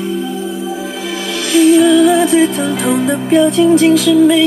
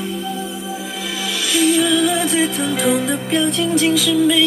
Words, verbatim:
拼了最疼痛的表情竟是没